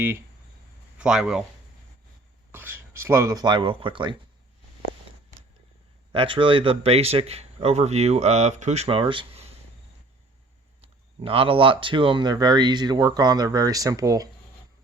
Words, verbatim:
flywheel, slow the flywheel quickly. That's really the basic overview of push mowers. Not a lot to them. They're very easy to work on. They're very simple.